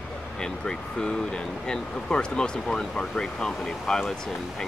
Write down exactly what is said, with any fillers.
and great food, and, and of course the most important part, great company, pilots and